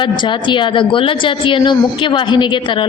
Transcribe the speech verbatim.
ಜಾತಿಯಾದ ಗೊಲ್ಲ ಜಾತಿಯನ್ನು ಮುಖ್ಯವಾಹಿನಿಗೆ ತರಲು